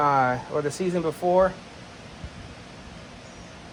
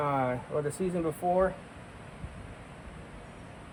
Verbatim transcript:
uh, or the season before.